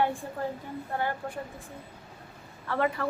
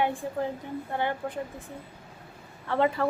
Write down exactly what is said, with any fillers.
আইসে কয়েকজন, তারা প্রসাদ দিছি। আবার ঠাকুর